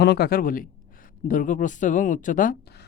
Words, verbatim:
ঘনক আকার বলি। দৈর্ঘ্য, প্রস্থ এবং উচ্চতা